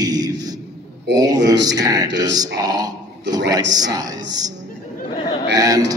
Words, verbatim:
all those characters are the right size. And